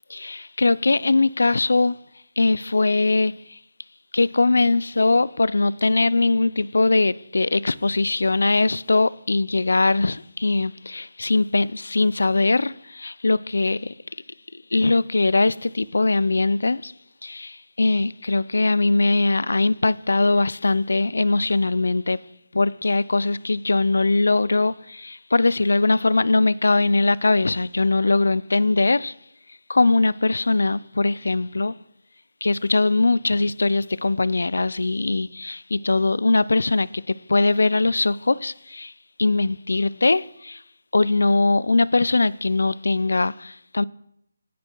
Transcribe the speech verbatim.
Creo que en mi caso eh, fue que comenzó por no tener ningún tipo de, de exposición a esto y llegar eh, sin, sin saber lo que, lo que era este tipo de ambientes. Eh, creo que a mí me ha impactado bastante emocionalmente porque hay cosas que yo no logro, por decirlo de alguna forma, no me caben en la cabeza. Yo no logro entender cómo una persona, por ejemplo, que he escuchado muchas historias de compañeras y, y, y todo, una persona que te puede ver a los ojos y mentirte, o no, una persona que no tenga